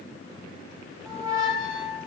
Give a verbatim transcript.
(no speech)